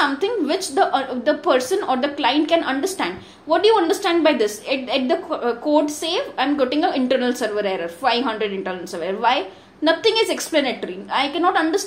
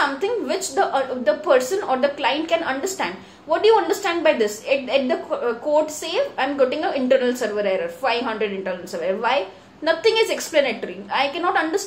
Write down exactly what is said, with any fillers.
something which the uh, the person or the client can understand. What do you understand by this? At, at the uh, code save, I'm getting an internal server error, five hundred internal server error. Why? Nothing is explanatory. I cannot understand.